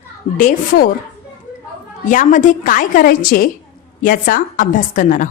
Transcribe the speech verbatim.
Day four यामध्ये काय करायचे याचा अभ्यास करणार आहोत.